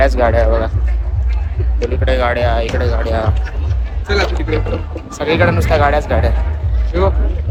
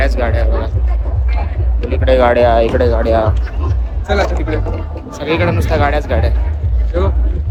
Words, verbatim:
त्याच गाड्या बघा, पलीकडे गाड्या, इकडे गाड्या, चला तिकडे, सगळीकडे नुसत्या गाड्याच गाड्या.